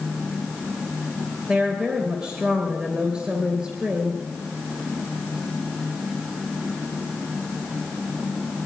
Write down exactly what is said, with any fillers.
They are very much stronger than those summer and spring.